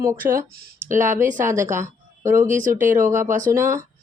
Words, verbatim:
मोक्ष लाभे साधका, रोगी सुटे रोगापासून,